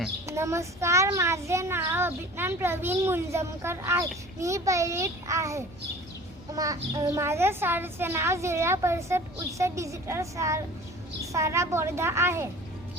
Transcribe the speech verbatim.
नमस्कार, माझे नाव अभिज्ञान प्रवीण मुंजमकर आहे. मी पहिलीत आहे. मा माझ्या शाळेचे नाव जिल्हा परिषद उच्च डिजिटल सारा बोर्धा आहे.